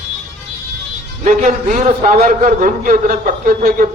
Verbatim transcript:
लेकिन वीर सावरकर धुन के इतने पक्के थे कि